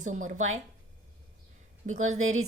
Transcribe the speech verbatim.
समोर. वाय? Because there is